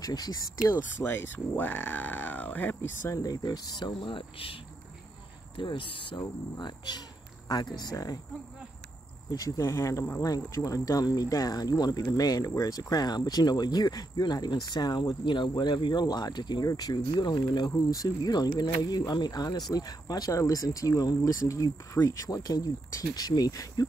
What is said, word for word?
Tracy still slays. Wow. Happy Sunday. There's so much. There is so much I could say. But you can't handle my language. You want to dumb me down. You want to be the man that wears the crown. But you know what? You're, you're not even sound with, you know, whatever your logic and your truth. You don't even know who's who. You don't even know you. I mean, honestly, why should I listen to you and listen to you preach? What can you teach me? You